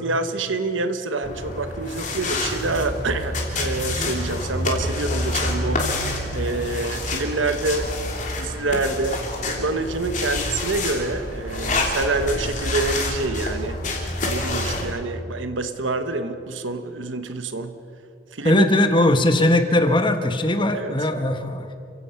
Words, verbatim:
Siyasi şeyinin yanı sıra hani çok vaktimiz yok diye de bir şey daha söyleyeceğim. Sen bahsediyordun geçen bu e, filmlerde, dizilerde kullanıcının kendisine göre e, senaryo şekilleneceği yani. Yani en basiti vardır ya, mutlu son, üzüntülü son. Film... Evet evet, o seçenekler var artık, şey var. Evet.